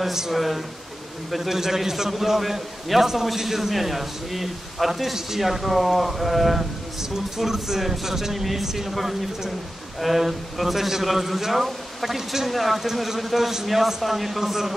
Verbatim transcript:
dojdzie do jakiejś przebudowy, miasto musi się zmieniać i artyści jako e, współtwórcy przestrzeni miejskiej no, powinni w tym e, procesie brać udział. Taki czynny, aktywny, żeby też miasta nie konserwować.